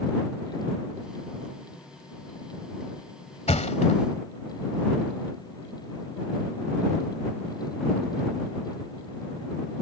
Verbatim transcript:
(no speech)